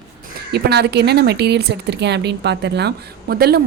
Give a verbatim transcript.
இப்போ நான் அதுக்கு என்னென்ன மெட்டீரியல்ஸ் எடுத்திருக்கேன் அப்படின்னு பார்த்துடலாம். முதல்ல